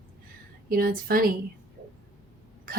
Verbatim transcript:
You know, it's funny